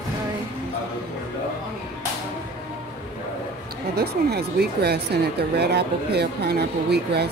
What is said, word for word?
Well, this one has wheatgrass in it, the red apple pear pineapple wheatgrass